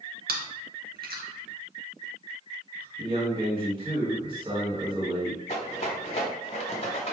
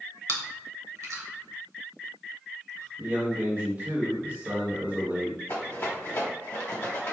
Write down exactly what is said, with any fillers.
Young Genji too, son of the late